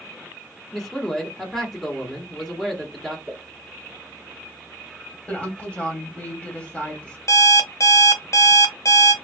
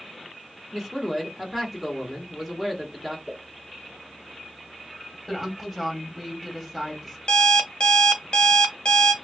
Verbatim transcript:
Miss Winwood, a practical woman, was aware that the doctor. But Uncle John waved it aside.